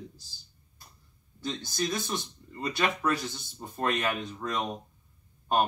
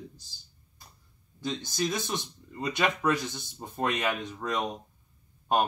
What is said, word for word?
See, this was with Jeff Bridges. This is before he had his real um,